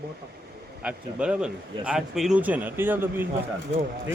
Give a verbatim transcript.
આઠથી બરાબર ને? આઠ પીરું છે ને? અટી જાવ તો પિયુષભાઈ.